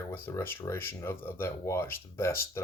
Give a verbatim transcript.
with the restoration of, of that watch the best that